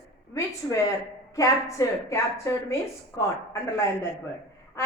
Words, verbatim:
which were captured. Captured means caught. Underline that word.